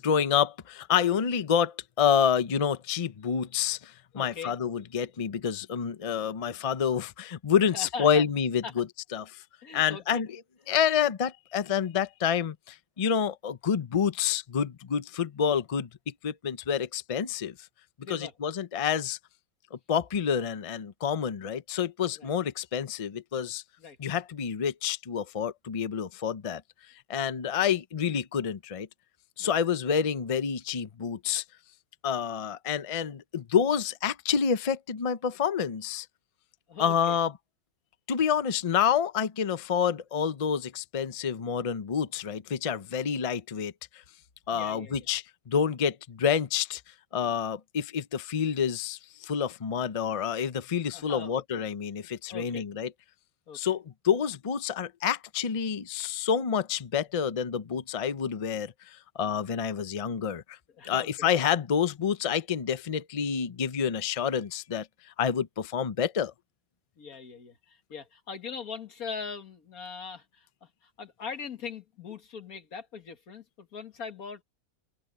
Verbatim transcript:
growing up, I only got uh you know cheap boots. My Okay. father would get me because um uh, my father wouldn't spoil me with good stuff. And Okay. and, and at that at and that time, you know uh, good boots, good good football, good equipments were expensive They because it were. wasn't as uh, popular and and common, right? So it was Right. more expensive. It was, Right. you had to be rich to afford to be able to afford that, and I really couldn't, right? So I Right. was wearing very cheap boots, uh and and those actually affected my performance. Okay. uh to be honest, now I can afford all those expensive modern boots, right, which are very lightweight, Yeah. uh Yeah. Yeah. which don't get drenched uh if if the field is full of mud, or uh, if the field is full of water, I mean, if it's Okay. raining, right? Okay. So those boots are actually so much better than the boots I would wear uh, when I was younger. Uh, if Okay. I had those boots, I can definitely give you an assurance that I would perform better. Yeah, yeah, yeah, yeah. Uh, you know, once um, uh, I I didn't think boots would make that much difference, but once I bought